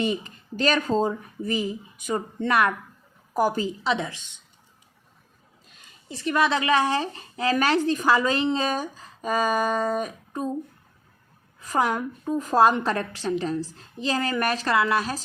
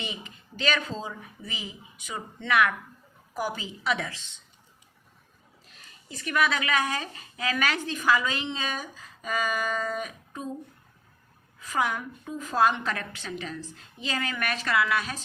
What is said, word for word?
Therefore, we should not copy others. इसके बाद अगला है match the following to from to form correct sentence. ये हमें मैच कराना है